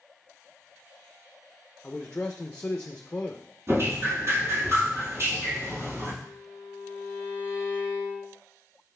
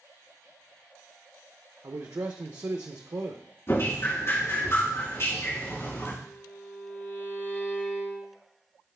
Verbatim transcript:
I was dressed in citizen's clothes.